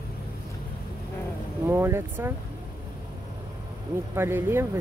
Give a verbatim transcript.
молятся. Митпалелим.